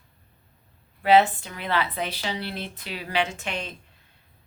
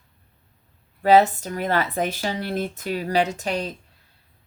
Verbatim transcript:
rest and relaxation. You need to meditate